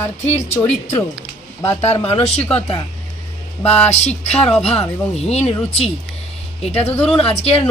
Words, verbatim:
প্রার্থীর চরিত্র বা তার মানসিকতা বা শিক্ষার অভাব এবং হীন রুচি, এটা তো ধরুন আজকের